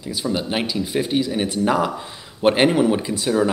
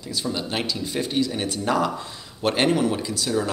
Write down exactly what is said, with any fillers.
I think it's from the nineteen fifties, and it's not what anyone would consider an